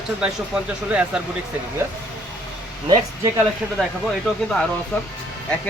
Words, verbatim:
বাইশশো পঞ্চাশ হলো এসআর বুটিক সেলিং। নেক্সট যে কালেকশনটা দেখাবো এটাও কিন্তু আরো অসাম, একের